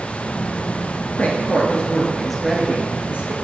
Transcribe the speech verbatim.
Right, of course, it's work, it's better to